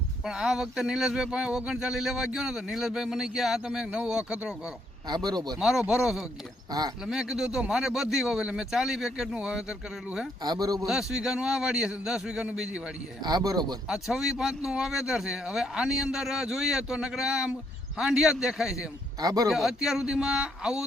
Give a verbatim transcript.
પણ આ વખતે નિલેશભાઈ પાસે ઓગણચાલીસ લેવા ગયો ને તો નિલેશભાઈ મને કે આ તમે નવો અખતરો કરો. હા બરોબર, મારો ભરોસો કે. હા એટલે મેં કીધું તો મારે બધી વાવે એટલે મેં ચાલીસ પેકેટ નું વાવેતર કરેલું છે. હા બરોબર. દસ વીઘા નું આ વાડીએ છે, દસ વીઘા નું બીજી વાડીએ છે. હા બરોબર. આ છવ્વીસ પાંચ નું વાવેતર છે. હવે આની અંદર જોઈએ તો નકરા આમ હાંડિયા જ દેખાય છે એમ. હા બરોબર. અત્યાર સુધીમાં આવું